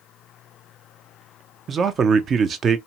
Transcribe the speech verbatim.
His often repeated state